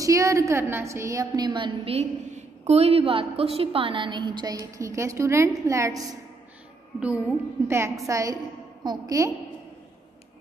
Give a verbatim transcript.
Share करना चाहिए अपने मन में, कोई भी बात को छिपाना नहीं चाहिए। ठीक है student, let's do back side. Okay.